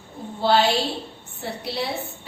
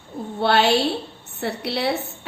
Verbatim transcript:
Y circular